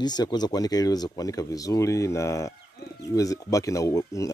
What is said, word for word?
Jinsi ya kuweza kuanika ili iweze kuanika vizuri na iweze kubaki na